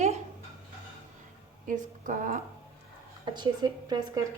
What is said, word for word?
इसका अच्छे से प्रेस करके